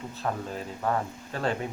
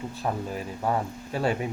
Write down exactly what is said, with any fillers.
ทุกคันเลยในบ้านก็เลยไม่